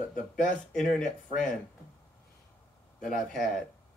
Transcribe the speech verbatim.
The best internet friend that I've had